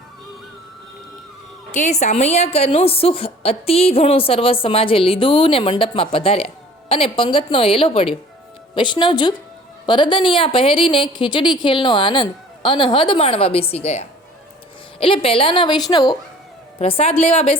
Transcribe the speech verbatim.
કે સામૈયાનું સુખ અતિ ઘણું સર્વ સમાજે લીધું ને મંડપમાં પધાર્યા અને પંગતનો એલો પડ્યો. વૈષ્ણવ જૂથ પરદનિયા પહેરીને ખીચડી ખેલનો આનંદ અનહદ માણવા બેસી ગયા. એટલે પહેલાંના વૈષ્ણવો પ્રસાદ લેવા બેસે